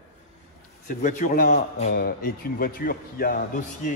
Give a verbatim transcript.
Cette voiture-là euh, est une voiture qui a un dossier